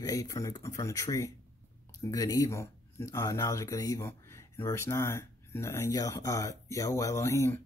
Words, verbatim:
They ate from the from the tree, good and evil, uh, knowledge of good and evil. In verse nine, and Yah, uh, Yahweh Elohim